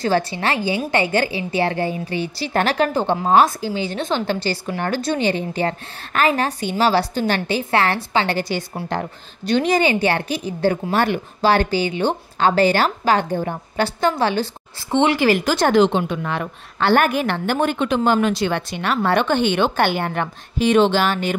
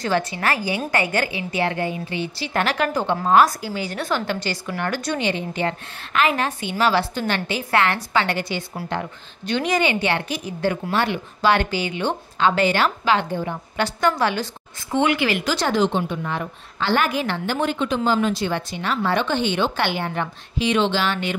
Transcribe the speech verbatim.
వచ్చిన young tiger ఎన్టీఆర్గా entry ఇచ్చి తనకంటూ ఒక మాస్ ఇమేజ్ను సొంతం చేసుకున్నాడు జూనియర్ ఎన్టీఆర్. ఆయన సినిమా వస్తుందంటే ఫ్యాన్స్ పండగ చేసుకుంటారు. జూనియర్ ఎన్టీఆర్కి ఇద్దరు కుమారులు. వారి పేర్లు అభయరామ్, భార్గవరామ్. ప్రస్తుతం వాళ్ళు స్కూల్కి వెళ్తూ చదువుకుంటున్నారు. అలాగే నందమూరి కుటుంబం నుంచి వచ్చిన మరొక హీరో కళ్యాణ్ రామ్. హీరోగా, నిర్మాత